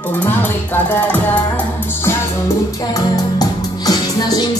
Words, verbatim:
Pomaly padá dážď, čas unikám. Snažím